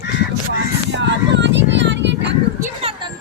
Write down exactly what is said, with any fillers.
पानी में आ रही है, क्या बनाता